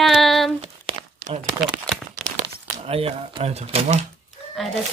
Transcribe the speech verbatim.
Um. Ada cakap. Ayah, ayah cakap apa? Ada